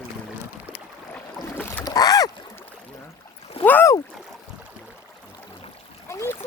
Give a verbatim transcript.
Ah! Whoa! I need to